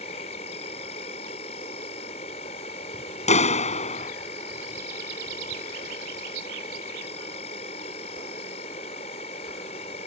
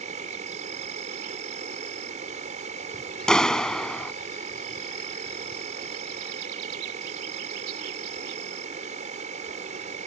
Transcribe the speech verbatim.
(no speech)